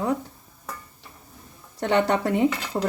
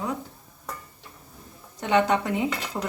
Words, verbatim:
चला आता आपण हे खोबरं